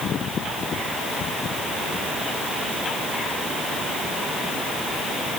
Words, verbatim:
(no speech)